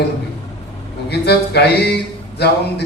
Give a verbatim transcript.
उगीच काही जाऊन